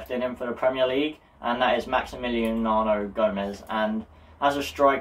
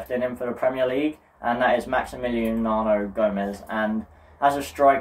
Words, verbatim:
in him for the Premier League, and that is Maximiliano Gomez. And as a striker,